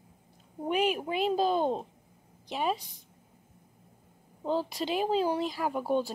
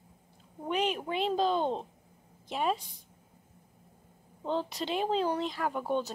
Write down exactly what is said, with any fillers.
Wait, Rainbow! Yes? Well, today we only have a golden